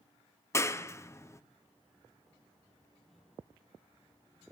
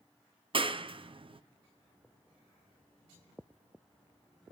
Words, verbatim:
(no speech)